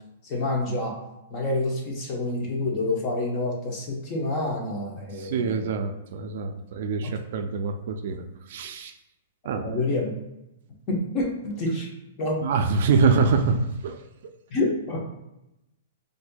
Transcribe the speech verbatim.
Se mangia magari lo sfizio, come dici tu, dove lo fare una volta a settimana. Sì, e... esatto, esatto, e riesci a perdere qualcosina. Ah. La teoria dici, no? Ah,